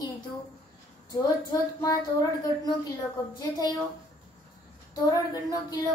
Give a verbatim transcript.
કીધું જોત જોતમાં તોરણગઢનો કિલ્લો કબજે થયો. તોરણગઢનો કિલ્લો